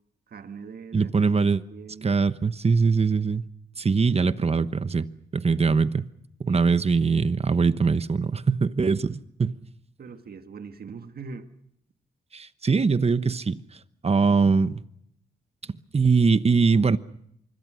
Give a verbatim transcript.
carne de, Y le de pone res varias también. carnes. Sí, sí, sí, sí, sí. Sí, ya lo he probado, creo, sí, definitivamente. Una vez mi abuelita me hizo uno de esos. Pero sí, es buenísimo. Sí, yo te digo que sí. Um, y, y bueno.